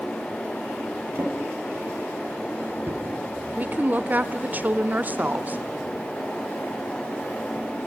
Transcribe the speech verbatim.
We can look after the children ourselves.